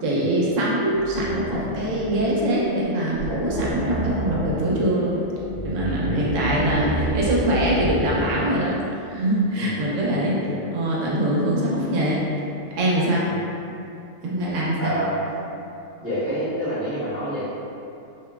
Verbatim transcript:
Chị sắm sẵn một cái ghế xếp để mà ngủ sẵn trong cái phòng tập luyện buổi trưa luôn, cho nên là hiện tại là cái sức khỏe thì được đảm bảo rồi đó. Mình có thể, ờ, tận hưởng cuộc sống như vậy. Em thì sao? Em hay làm sao? Ờ, về cái tức là nếu như mà nói về